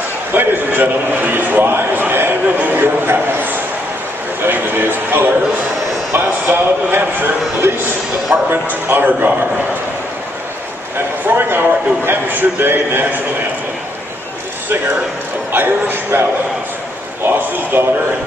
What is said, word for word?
Ladies and gentlemen, please rise and remove your caps. Presenting today's colors, Class out of New Hampshire Police Department Honor Guard. And performing our New Hampshire Day National Anthem is a singer of Irish ballads, lost his daughter in